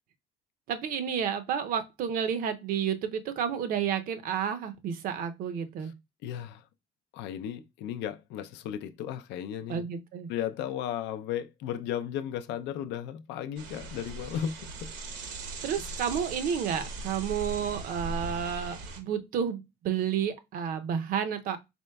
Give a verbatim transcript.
Tapi ini ya, apa, waktu ngelihat di YouTube itu kamu udah yakin, "Ah, bisa aku," gitu? Iya, wah ini ini nggak nggak sesulit itu ah kayaknya nih. Oh gitu. Ternyata wah ampe berjam-jam nggak sadar udah pagi Kak, dari malam. Terus kamu ini nggak, kamu, eee, butuh beli, eee, bahan atau